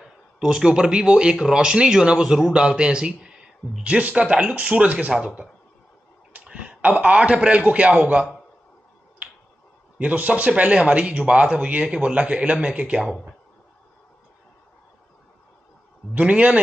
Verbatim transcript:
तो उसके ऊपर भी वो एक रोशनी जो है ना वो जरूर डालते हैं ऐसी, जिसका ताल्लुक सूरज के साथ होता है। अब आठ अप्रैल को क्या होगा, ये तो सबसे पहले हमारी जो बात है वो ये है कि वो अल्लाह के इल्म में कि क्या होगा। दुनिया ने